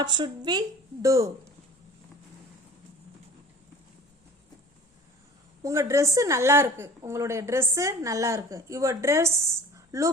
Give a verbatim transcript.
What should we do? உங்க dress நல்லா இருக்கு. உங்களுடைய dress நல்லா இருக்கு. Your dress